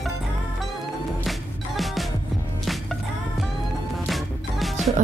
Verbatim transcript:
So